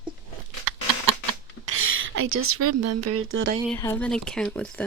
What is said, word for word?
I just remembered that I have an account with them.